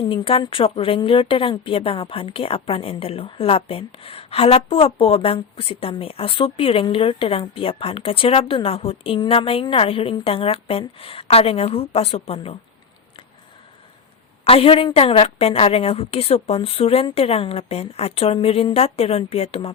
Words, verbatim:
ningkan trok renglir terang pia bang aphan ke apran endelo lapen halapu apo bang pusitame asupi renglir terang pia phan kacherabdu nahut ingnam ingnar hiring tangrak pen arengahu pasoponlo ahiring tangrak pen arengahu kisopon suren terang lapen achor mirinda teron pia tuma